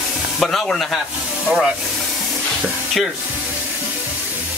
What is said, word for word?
but an hour and a half. All right. Sure. Cheers.